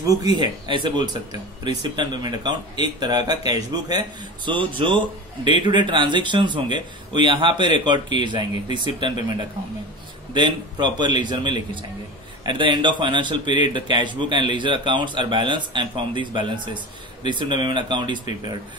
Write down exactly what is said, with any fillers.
Book ही है, ऐसे बोल सकते हो। रिसिप्ट एंड पेमेंट अकाउंट एक तरह का कैश बुक है। सो जो डे टू डे ट्रांजेक्शन्स होंगे वो यहाँ पे रिकॉर्ड किए जाएंगे रिसिप्ट एंड पेमेंट अकाउंट में, देन प्रॉपर लेजर में लेके जाएंगे। At the end of financial period the cash book and ledger accounts are balance and from this balances receipt and payment account is prepared.